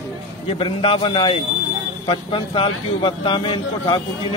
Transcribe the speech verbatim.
ये वृंदावन आए, पचपन साल की अवस्था में इनको ठाकुर जी ने